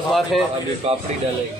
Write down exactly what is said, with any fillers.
पापड़ी डालेगी।